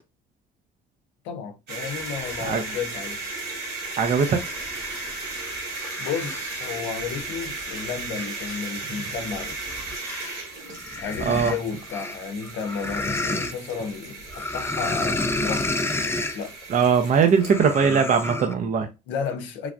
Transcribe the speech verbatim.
طبعا يعني ما ما عج- عداش عليه. عجبتك؟ بص هو عجبتني اللمة اللي كنا بنتجمع عليه. عجبني اه. الجو بتاعها، يعني انت ما ما بتجيش مثلا تفتحها لوحدك، لا. اه، ما هي دي الفكرة في أي لعبة عامة أونلاين. لا لا مش